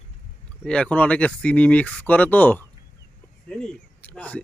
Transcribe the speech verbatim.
এখন অনেকে চিনি মিক্স করে তো